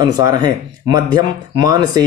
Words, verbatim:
अनुसार हैं। मध्यम मान से